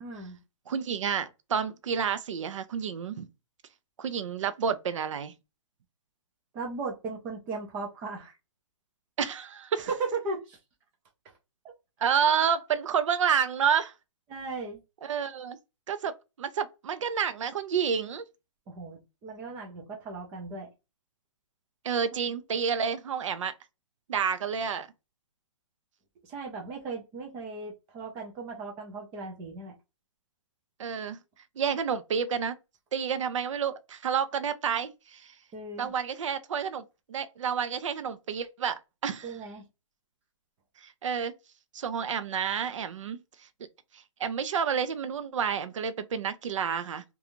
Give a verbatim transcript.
อืม คุณหญิงอะ ตอนกีฬาสีอะค่ะ คุณหญิง คุณหญิงรับบทเป็นอะไร? รับบทเป็นคนเตรียมพร็อพค่ะ เออ เป็นคนเบื้องหลังเนาะ ใช่ เออ ก็สะ มันสะ มันก็หนักนะคุณหญิง โอ้โฮ มันก็หนักอยู่ ก็ทะเลาะกันด้วย เออ จริง ตีกันเลยห้องแอมอะ ด่ากันเลยอะ ใช่ แบบไม่เคย ไม่เคยทะเลาะกัน ก็มาทะเลาะกันเพราะกีฬาสีเนี่ยแหละ เออ แย่งขนมปี๊บกันนะ ตีกันทำไมก็ไม่รู้ ทะเลาะกันแทบตาย อืรางม วัลก็แค่ถ้วยขนม ได้ รางวัลก็แค่ขนมปี๊บอะ ใช่ไหม? เออ ส่วนของแอมนะ แอม อ แอมไม่ชอบอะไรที่มันวุ่นวาย แอมก็เลยไปเป็นนักกีฬาค่ะ